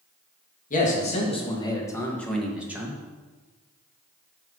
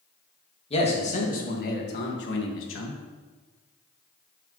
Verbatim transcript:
Yes, I send just one day at a time, joining his channel.